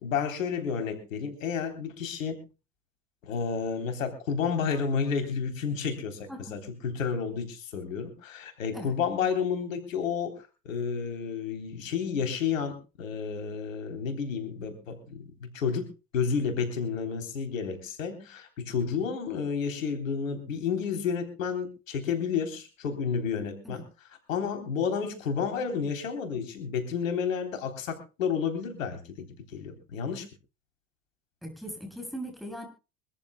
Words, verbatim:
Ben şöyle bir örnek vereyim. Eğer bir kişi Eee, mesela Kurban Bayramı ile ilgili bir film çekiyorsak, Hı hı. mesela çok kültürel olduğu için söylüyorum. Eee, Evet. Kurban Bayramı'ndaki o, eee, şeyi yaşayan, eee, ne bileyim, be ba bir çocuk gözüyle betimlemesi gerekse bir çocuğun, eee, yaşadığını bir İngiliz yönetmen çekebilir. Çok ünlü bir yönetmen. Evet. Ama bu adam hiç Kurban Bayramı'nı yaşamadığı için betimlemelerde aksaklıklar olabilir belki de gibi geliyor bana. Yanlış mıyım? Eee, kes kesinlikle yani